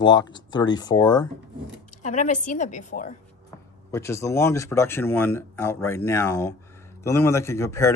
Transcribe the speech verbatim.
Glock thirty-four. I've never seen that before. Which is the longest production one out right now. The only one that can compare to